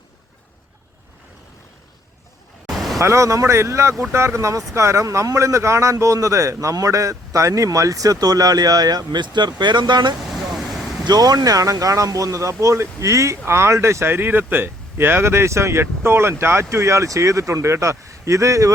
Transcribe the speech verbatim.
Hello, നമ്മുടെ എല്ലാ കൂട്ടുകാർക്കും നമസ്കാരം. നമ്മളിന്ന് കാണാൻ പോകുന്നത് നമ്മുടെ തനി മത്സ്യത്തൊഴിലാളിയായ മിസ്റ്റർ പേരെന്താണ് ജോണിനെയാണ് കാണാൻ പോകുന്നത്. അപ്പോൾ ഈ ആളുടെ ശരീരത്തെ ഏകദേശം എട്ടോളം ടാറ്റു ഇയാൾ ചെയ്തിട്ടുണ്ട് കേട്ടോ. ഇത്